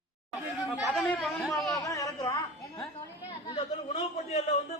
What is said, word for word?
பதனி பதனி மாவுல தான் இறக்குறோம். இந்த தொழில் உணவு பட்டியல்ல வந்து